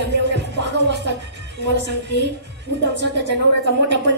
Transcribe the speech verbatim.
एवढ्या खूप आगाऊ असतात. तुम्हाला सांगते, मुद्दाम स्वतःच्या नवऱ्याचा मोठा पण